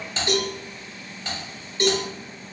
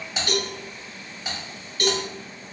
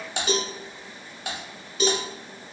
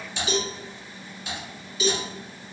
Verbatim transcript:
(no speech)